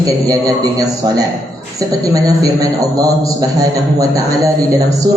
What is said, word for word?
ianya dengan solat. Seperti mana firman Allah Subhanahu wa taala di dalam surah